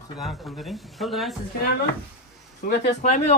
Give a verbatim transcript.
Suvni ham qildiring. Qildiring, siz kirarmi? Suvga test qilaymi?